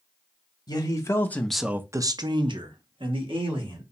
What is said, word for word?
Yet he felt himself the stranger and the alien,